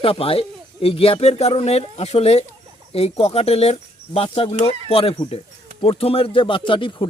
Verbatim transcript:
গ্যাপটা পায়, এই গ্যাপের কারণে আসলে এই ককাটেলের বাচ্চাগুলো পরে ফুটে। প্রথমের যে বাচ্চাটি ফুটে